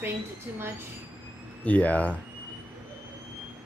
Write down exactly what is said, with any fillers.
strains it too much. Yeah.